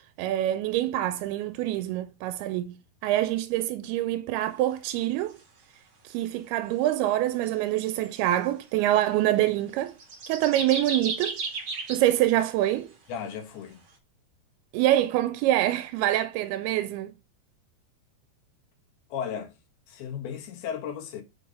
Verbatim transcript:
É, ninguém passa, nenhum turismo passa ali. Aí a gente decidiu ir pra Portillo, que fica a duas horas mais ou menos de Santiago, que tem a Laguna del Inca, que é também bem bonito. Não sei se você já foi. Já, já fui. E aí, como que é? Vale a pena mesmo? Olha, sendo bem sincero pra você.